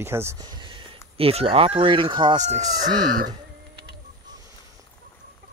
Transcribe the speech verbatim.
Because if your operating costs exceed